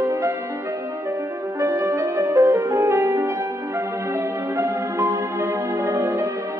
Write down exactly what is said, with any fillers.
(no speech)